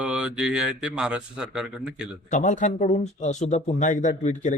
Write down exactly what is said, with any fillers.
जे आहे ते महाराष्ट्र सरकारकडनं केलं. कमाल खान कडून सुद्धा पुन्हा एकदा ट्विट केलं